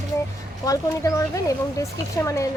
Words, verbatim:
call করে নিতে পারবেন এবং ডেসক্রিপশন মানে